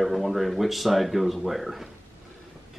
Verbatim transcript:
We're wondering which side goes where.